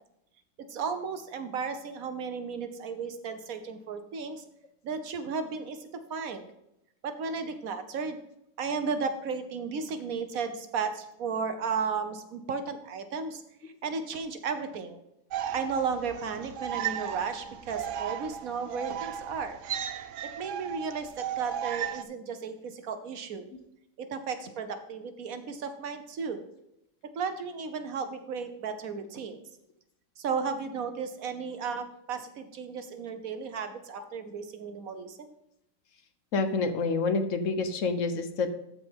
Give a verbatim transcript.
It's almost embarrassing how many minutes I wasted searching for things that should have been easy to find. But when I decluttered, I ended up creating designated spots for um, important items, and it changed everything. I no longer panic when I'm in a rush because I always know where things are. It made me realize that clutter isn't just a physical issue, it affects productivity and peace of mind too. Decluttering even helped me create better routines. So, have you noticed any uh, positive changes in your daily habits after embracing minimalism? Definitely. One of the biggest changes is that